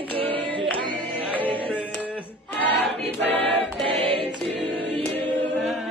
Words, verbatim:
Happy birthday to you.